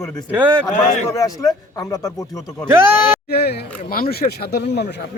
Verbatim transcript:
করে দিয়েছে, আর বাস্তবে আসলে আমরা তার প্রতিহত করব। মানুষের সাধারণ মানুষ আপনি